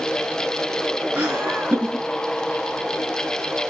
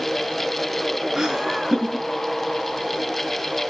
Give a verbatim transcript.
(no speech)